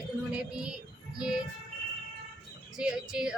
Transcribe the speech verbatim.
उन्होंने भी ये जे जे